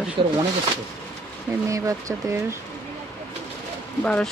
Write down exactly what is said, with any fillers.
মেয়ে বাচ্চাদের বারোশো